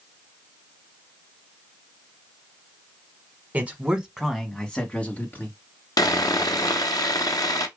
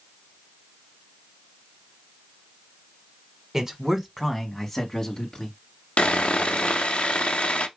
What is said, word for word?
"It's worth trying," I said resolutely.